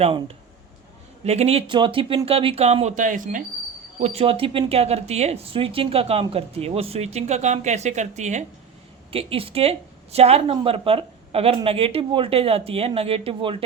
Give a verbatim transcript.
Round. लेकिन ये चौथी पिन का भी काम होता है इसमें। वो चौथी पिन क्या करती है, स्विचिंग का काम करती है। वो स्विचिंग का काम कैसे करती है कि इसके चार नंबर पर अगर नेगेटिव वोल्टेज आती है, नेगेटिव वोल्टेज